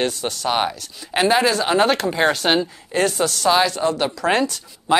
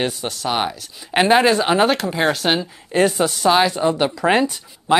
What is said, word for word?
is the size. And that is another comparison is the size of the print. My